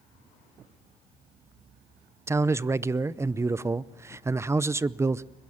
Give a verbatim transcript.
Town is regular and beautiful, and the houses are built